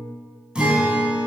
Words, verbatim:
(no speech)